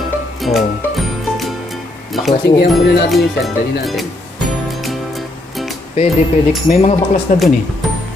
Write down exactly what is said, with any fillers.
Oh. Nakasigyan muna natin yung set. Dali natin. Pwede, pwede. May mga baklas na dun eh.